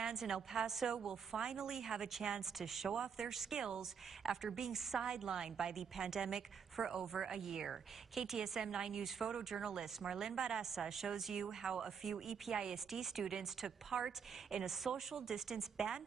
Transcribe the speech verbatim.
Fans in El Paso will finally have a chance to show off their skills after being sidelined by the pandemic for over a year. K T S M nine News photojournalist Marlene Barraza shows you how a few E P I S D students took part in a social distance band